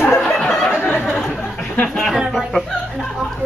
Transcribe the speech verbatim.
kind of like an awkward